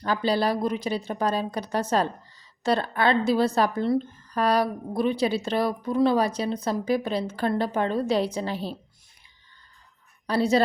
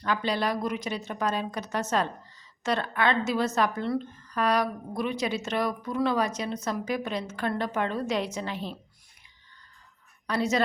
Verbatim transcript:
आपल्याला गुरुचरित्र पारायण करत असाल तर आठ दिवस आपण हा गुरुचरित्र पूर्ण वाचन संपेपर्यंत खंड पाडू द्यायचं नाही. आणि जर